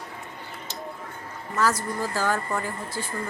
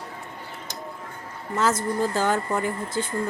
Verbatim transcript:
মাছগুলো দেওয়ার পরে হচ্ছে সুন্দর